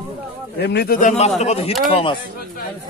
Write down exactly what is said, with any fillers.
এমনিতে তো বাস্তবতা হিট কম আছে।